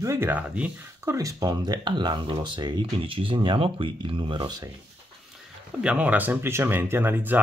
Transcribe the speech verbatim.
due gradi corrisponde all'angolo sei, quindi ci segniamo qui il numero sei. Dobbiamo ora semplicemente analizzare